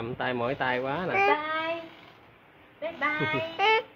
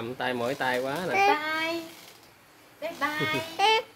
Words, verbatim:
Cầm tay mỏi tay quá nè. Bye bye. Bye bye.